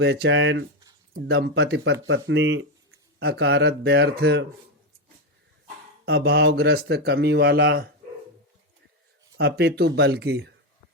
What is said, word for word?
बेचैन दंपति पति पत्नी, अकारत व्यर्थ, अभावग्रस्त कमी वाला, अपितु बल्कि